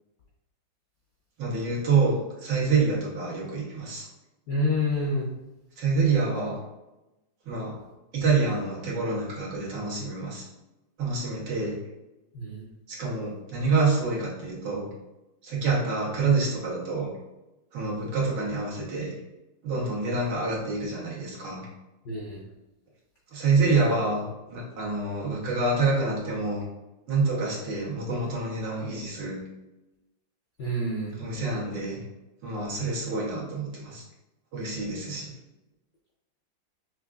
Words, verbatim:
ので言うと、サイゼリヤとかよく行きます。うーん。サイゼリヤは、まあ、イタリアンの手頃な価格で楽しめます。楽しめて、うん。しかも何がすごいかっていうと、さっきあったくら寿司とかだと、その物価とかに合わせて、どんどん値段が上がっていくじゃないですか。うん。サイゼリヤは、なあの、物価が高くなっても、なんとかして元々の値段を維持するうん。お店なんで、まあ、それすごいなと思ってます。美味しいですし。